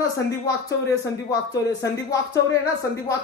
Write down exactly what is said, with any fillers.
संदीप वाकचौरे संदीप वाकचौरे संदीप वाकचौरे ना संदीप वाक